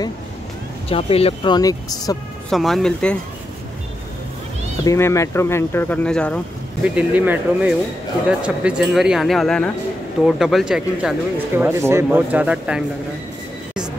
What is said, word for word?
जहाँ पे इलेक्ट्रॉनिक सब सामान मिलते हैं। अभी मैं मेट्रो में एंटर करने जा रहा हूँ। अभी दिल्ली मेट्रो में हूँ। इधर छब्बीस जनवरी आने वाला है ना, तो डबल चेकिंग चालू है, इसके वजह से बहुत ज़्यादा टाइम लग रहा है।